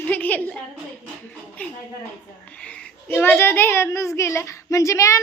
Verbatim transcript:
गेलं, माझ्या ध्यानातच गेलं. म्हणजे मी